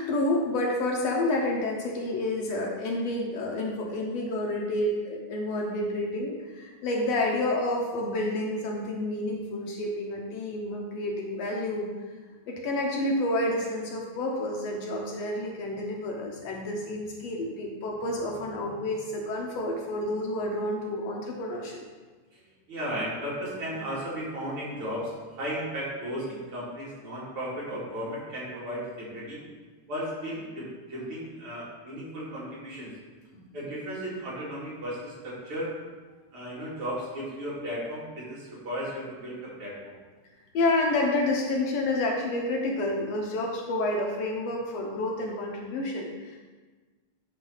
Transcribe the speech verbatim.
True, but for some, that intensity is uh, invig- uh, inv- invigorating, invigorating. Like the idea of uh, building something meaningful, shaping a team, or creating value, it can actually provide a sense of purpose that jobs rarely can deliver us at the same scale. Pe- Purpose often outweighs the comfort for those who are drawn to entrepreneurship. Yeah, and purpose can also be found in jobs. High impact roles in companies, non-profit or government can provide stability while still de- delivering uh, meaningful contributions. The difference in autonomy versus structure, uh, you know, jobs gives you a platform. Business requires you to build a platform. Yeah, and that the distinction is actually critical because jobs provide a framework for growth and contribution.